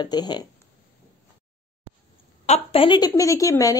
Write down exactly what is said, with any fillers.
करते हैं। अब पहले टिप में देखिए मैंने